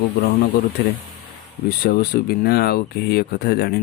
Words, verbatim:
ଗ୍ରହଣ କରୁଥିଲେ। ବିଶ୍ୱାବସୁ ବିନା ଆଉ କେହି ଏକଥା ଜାଣି